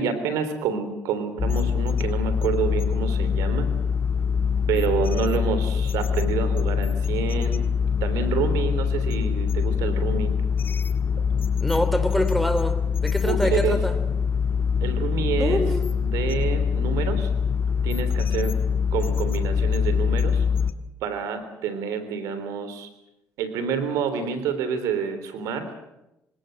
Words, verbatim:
Y apenas com- compramos uno que no me acuerdo bien cómo se llama, pero no lo hemos aprendido a jugar al cien. También Rummy, no sé si te gusta el Rummy. No, tampoco lo he probado. ¿De qué trata? ¿De qué trata? El Rummy es de números. Tienes que hacer como combinaciones de números para tener, digamos, el primer movimiento debes de sumar